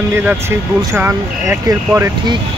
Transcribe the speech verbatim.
নিয়ে যাচ্ছি গুলশান একের পরে ঠিক